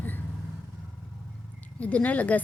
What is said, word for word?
ಇದನ್ನ ಲಗಸ್